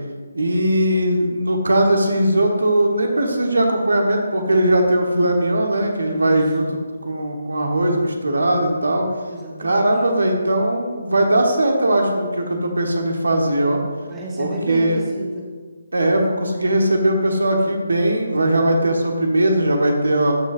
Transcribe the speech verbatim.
E no caso, esse risoto nem precisa de acompanhamento, porque ele já tem o filé mignon, né? Que ele vai junto com, com arroz misturado e tal. Exatamente. Caramba, velho, então vai dar certo, eu acho, o que eu tô pensando em fazer, ó. Vai receber bem a Porque visita. é, eu vou conseguir receber o pessoal aqui bem, vai- já vai ter a sobremesa, já vai ter a